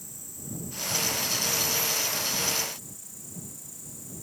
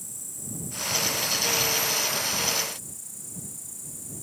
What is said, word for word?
(no speech)